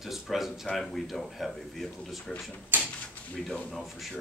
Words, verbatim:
At this present time, we don't have a vehicle description. We don't know for sure